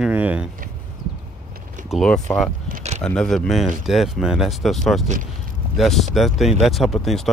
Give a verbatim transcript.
Yeah. Glorify another man's death, man. That stuff starts to, that's, that thing, that type of thing starts